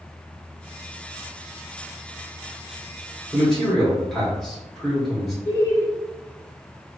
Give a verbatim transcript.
The material pass proved almost